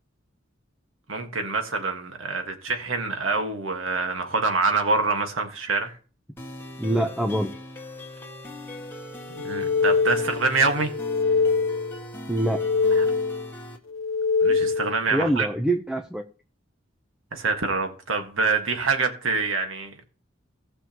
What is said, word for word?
ممكن مثلا آه، تتشحن او آه، ناخدها معانا بره مثلا في الشارع. لا برضه. مم. طب ده استخدام يومي؟ لا. مش استخدام يومي يلا حاجة. جيب اسمك. يا ساتر يا رب. طب آه، دي حاجة بت يعني